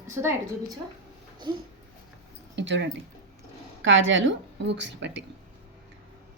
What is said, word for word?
సుధా ఇటు చూపించవా? ఇది చూడండి, కాజాలు ఊక్స్ పట్టి.